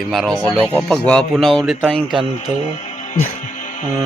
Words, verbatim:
Maroko-loko, pag gwapo na ulit ang Encanto.